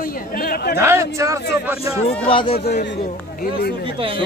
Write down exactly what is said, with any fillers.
चार सौ पचास सूख दे तो इनको